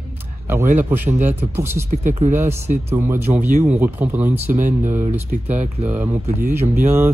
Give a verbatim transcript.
Alors ouais, la prochaine date pour ce spectacle-là, c'est au mois de janvier où on reprend pendant une semaine le spectacle à Montpellier. J'aime bien